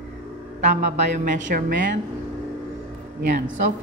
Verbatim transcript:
Tama ba yung measurement? Yan. So